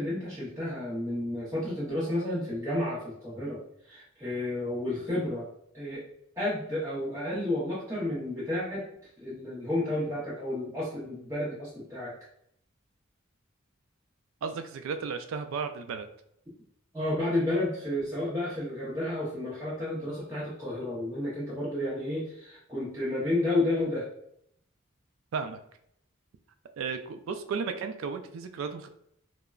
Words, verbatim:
اللي أنت شِلتها من فترة الدراسة مثلًا في الجامعة في القاهرة آآ والخبرة آآ قد أو أقل والّا أكتر من بتاعة ال الhome town بتاعتك أو الأصل البلد الأصل بتاعك؟ قصدك الذكريات اللي عِشتها بعد البلد. آه، بعد البلد في سواء بقى في الغردقة أو في المرحلة بتاعة الدراسة بتاعة القاهرة، بما إنّك أنت برضه يعني إيه، كنت ما بين ده وده وده. فاهمك. آآ ك بُص، كل مكان كوّنت فيه ذكريات مخ